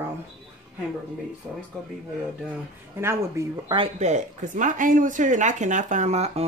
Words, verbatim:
hamburger meat, so it's gonna be well done. And I will be right back because my aunt was here and I cannot find my um